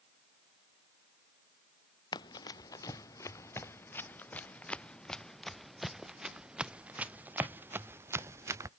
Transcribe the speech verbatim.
(no speech)